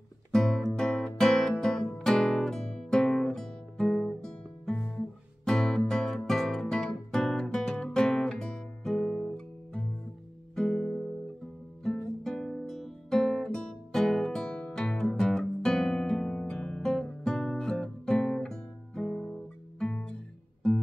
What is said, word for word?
(no speech)